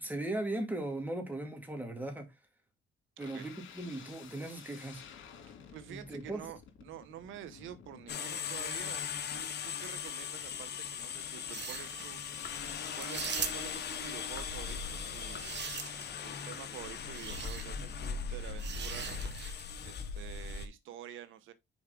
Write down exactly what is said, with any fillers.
Se veía bien, pero no lo probé mucho, la verdad. Pero vi que tú tú tenías sus quejas. Pues fíjate que no, no, no me decido por ninguno todavía. ¿Tú qué recomiendas aparte que no sé si te pones tú? ¿Cuál es tu videojuego favorito? Tu tema favorito de videojuegos, ya sea shooter, aventura, este, historia, no sé.